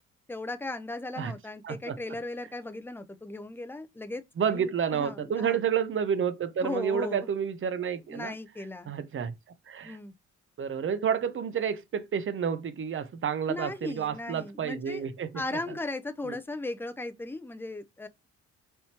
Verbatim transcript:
तेवढा काही अंदाज आला नव्हता आणि ते काही अच्छा. ट्रेलर-वेलर काही बघितलं नव्हतं. तो घेऊन गेला लगेच आणि बघितला हां, नव्हता. हां. तुमच्यासाठी सगळंच नवीन होतं, तर हो, मग एवढं काय हो. तुम्ही विचार नाही केला. नाही केला. अच्छा, अच्छा. हं. बरोबर. म्हणजे थोडक्यात तुमच्या काही एक्स्पेक्टेशन नव्हती, की असं चांगलाच असेल नाही, किंवा नाही. असलाच म्हणजे पाहिजे. आराम करायचा अच्छा. थोडंसं वेगळं काहीतरी म्हणजे अ